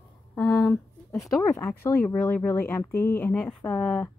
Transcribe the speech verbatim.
Um, the store is actually really, really empty, and it's uh,